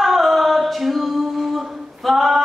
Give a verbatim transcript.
too far.